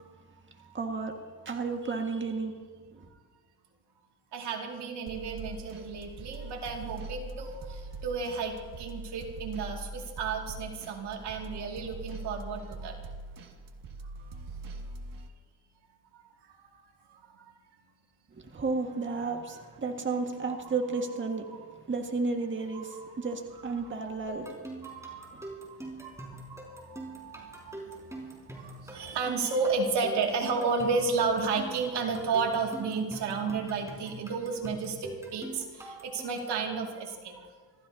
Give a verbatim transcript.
Or are you planning any? I haven't been anywhere major lately, but I'm hoping to do a hiking trip in the Swiss Alps next summer. I am really looking forward to that. Oh, the Alps. That sounds absolutely stunning. The scenery there is just unparalleled. I'm so excited. I have always loved hiking and the thought of being surrounded by the, those majestic peaks. It's my kind of escape.